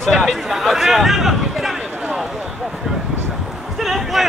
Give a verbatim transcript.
Step into that.